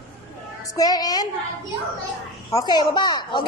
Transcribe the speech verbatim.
Square and? Okay, baba. Okay.